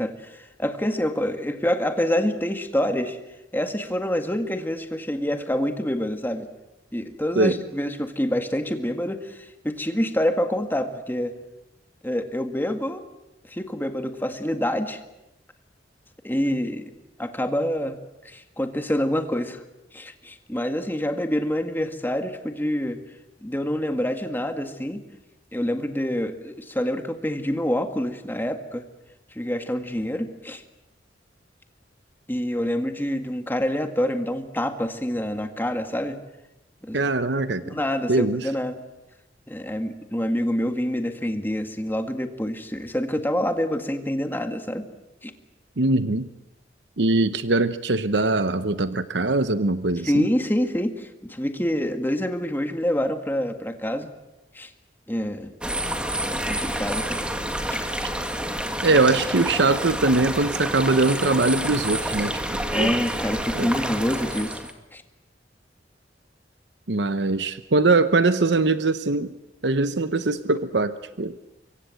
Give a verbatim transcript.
É porque assim, eu, pior, apesar de ter histórias, essas foram as únicas vezes que eu cheguei a ficar muito bêbado, sabe? E todas Sim. as vezes que eu fiquei bastante bêbado, eu tive história pra contar, porque é, eu bebo, fico bêbado com facilidade e acaba acontecendo alguma coisa. Mas assim, já bebi no meu aniversário, tipo, de, de eu não lembrar de nada, assim. Eu lembro de... Só lembro que eu perdi meu óculos na época, tive que gastar um dinheiro. E eu lembro de, de um cara aleatório me dar um tapa, assim, na, na cara, sabe? Caraca, cara. Nada, Que sem fazer isso? nada. É, um amigo meu vinha me defender, assim, logo depois. Sendo que eu tava lá bêbado, sem entender nada, sabe? Uhum. E tiveram que te ajudar a voltar pra casa, alguma coisa assim? Sim, sim, sim. Tive que... Dois amigos meus me levaram pra, pra casa. É, complicado. É, eu acho que o chato também é quando você acaba dando trabalho pros outros, né? É, cara, eu fico muito nervoso com isso. Mas quando, quando é seus amigos assim, às vezes você não precisa se preocupar. Tipo,